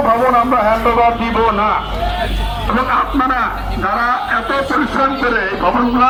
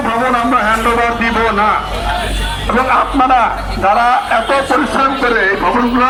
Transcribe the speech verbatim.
ভবন আমরা হ্যান্ডওভার দিব না। এবং আপনারা যারা এত পরিশ্রম করে এই ভবনগুলো